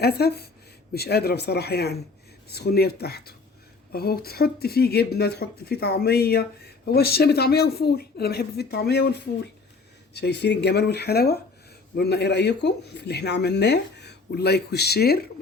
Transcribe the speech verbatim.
اسف مش قادره بصراحه يعني السخونيه بتاعته اهو. تحط فيه جبنه، تحط فيه طعميه، هو الشامي طعميه وفول، انا بحب فيه الطعميه والفول. شايفين الجمال والحلاوه؟ قولوا لنا ايه رايكم في اللي احنا عملناه، واللايك والشير.